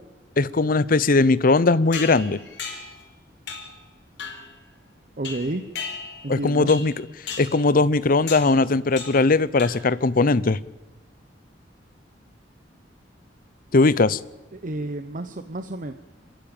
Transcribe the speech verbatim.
es como una especie de microondas muy grande. Ok. Es como dos micro, es como dos microondas a una temperatura leve para secar componentes. ¿Te ubicas? Eh, más, o, más o menos.